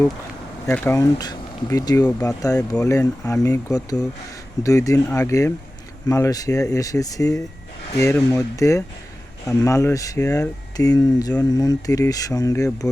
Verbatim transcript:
Facebook account video বার্তায় বলেন, আমি গত দুই দিন আগে মালয়েশিয়া এসেছি। এর মধ্যে মালয়েশিয়ার তিনজন মন্ত্রীর সঙ্গে